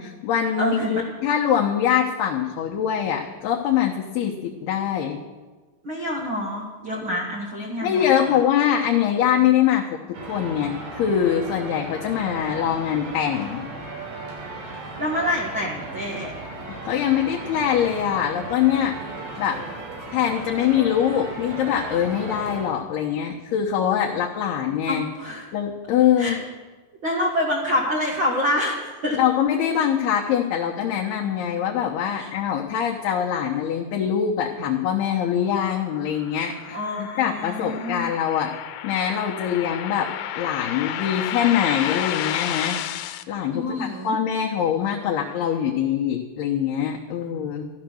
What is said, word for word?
วันเนี้ถ้ารวมญาติฝั่งเขาด้วยอ่ะก็ประมาณสักสี่สิบได้ ไม่เยอะเนาะเยอะมาอันนี้เขาเรียกงานไม่เยอะเพราะว่าอันเนี้ยญาติไม่ได้มาครบทุกคนเนี่ยคือส่วนใหญ่เขาจะมารองานแต่งแล้วเมื่อไหร่แต่งเจ๊เขายังไม่ได้แพลนเลยอ่ะแล้วก็เนี่ยแบบแพลนจะไม่มีลูกนี่ก็แบบเออไม่ได้หรอกอะไรเงี้ยคือเขาอะรักหลานเนี่ยแล้วเออแล้วเราไปบังคับอะไรเขาล่ะเราก็ไม่ได้บังคับเพียงแต่เราก็แนะนำไงว่าแบบว่าอ้าวถ้าจะเอาหลานมาเลี้ยงเป็นลูกอะถามพ่อแม่เขาหรือยังอะไรเงี้ยจากประสบการณ์เราอะแม้เราจะเลี้ยงแบบหลานดีแค่ไหนอะไรเงี้ยนะหลานเขาก็รักพ่อแม่เขามากกว่ารักเราอยู่ดีอะไรเงี้ยเออ